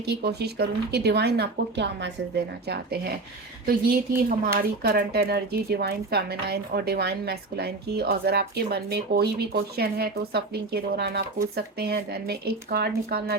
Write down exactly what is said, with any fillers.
की कोशिश करूँगी कि डिवाइन आपको क्या मैसेज देना चाहते हैं। तो ये थी हमारी करंट एनर्जी डिवाइन फेमिनाइन और डिवाइन मैस्कुलाइन की। और अगर आपके मन में कोई भी क्वेश्चन है तो सफलिंग के दौरान आप पूछ सकते हैं। देन मैं एक कार्ड निकालना